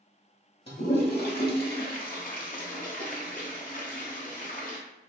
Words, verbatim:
(no speech)